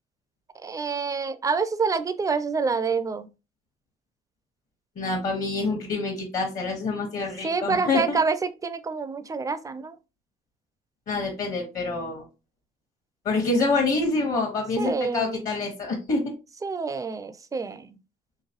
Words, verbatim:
Eh, a veces se la quito y a veces se la dejo. Nada, para mí es un crimen quitársela, eso es demasiado Sí, rico. pero es que, que a veces tiene como mucha grasa, ¿no? Nada, depende, pero... Pero es que eso es buenísimo. Para mí es el pecado Sí, quitarle eso. sí, sí.